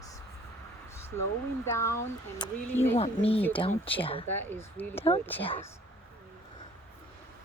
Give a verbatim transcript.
Slowing down and really you want me, don't you? That is really don't you?